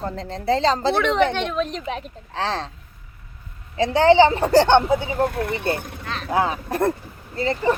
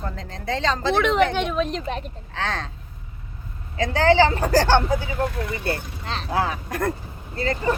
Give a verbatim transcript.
ഒന്നെ എന്തായാലും അമ്പത് രൂപ ആ എന്തായാലും അമ്പത് അമ്പത് രൂപ പോവില്ലേ ആ നിനക്ക്